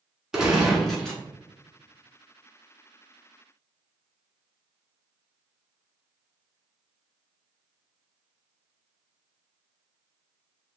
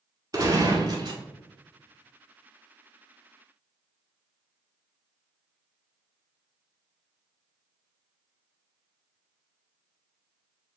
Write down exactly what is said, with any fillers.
(no speech)